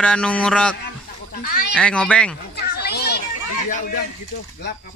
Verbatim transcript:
Udah nungurek. Eh ngobeng. Ya udah gitu gelap.